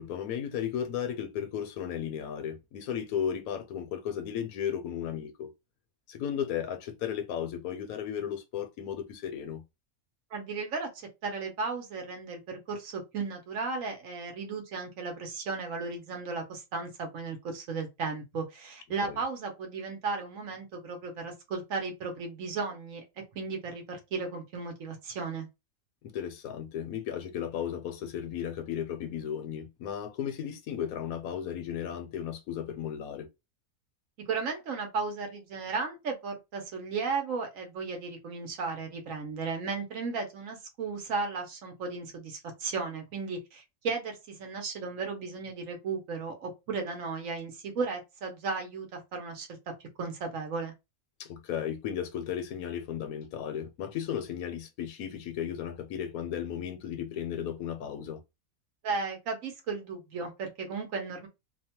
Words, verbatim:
Allora, mi aiuta a ricordare che il percorso non è lineare. Di solito riparto con qualcosa di leggero con un amico. Secondo te, accettare le pause può aiutare a vivere lo sport in modo più sereno? A dire il vero, accettare le pause rende il percorso più naturale e riduce anche la pressione valorizzando la costanza poi nel corso del tempo. La Ok. pausa può diventare un momento proprio per ascoltare i propri bisogni e quindi per ripartire con più motivazione. Interessante. Mi piace che la pausa possa servire a capire i propri bisogni, ma come si distingue tra una pausa rigenerante e una scusa per mollare? Sicuramente una pausa rigenerante porta sollievo e voglia di ricominciare, riprendere, mentre invece una scusa lascia un po' di insoddisfazione. Quindi chiedersi se nasce da un vero bisogno di recupero oppure da noia e insicurezza già aiuta a fare una scelta più consapevole. Ok, quindi ascoltare i segnali è fondamentale, ma ci sono segnali specifici che aiutano a capire quando è il momento di riprendere dopo una pausa? Beh, capisco il dubbio, perché comunque è normale